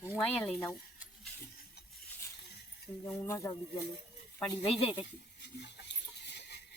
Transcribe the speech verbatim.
હું અહીંયા લઈને આવું હું ન જાઉં બીજા લઈ પાડી લઈ જાય પછી